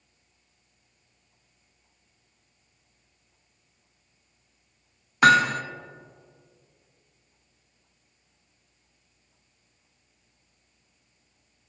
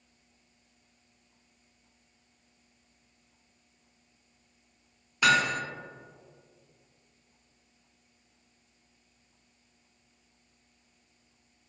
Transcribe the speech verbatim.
(no speech)